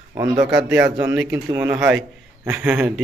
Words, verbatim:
অন্ধকার দেওয়ার জন্যে কিন্তু মনে হয়